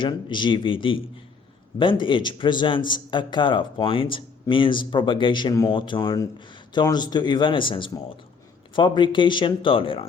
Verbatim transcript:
G V D. Band edge presents a cutoff point, means propagation mode turn, turns to evanescence mode. Fabrication tolerance.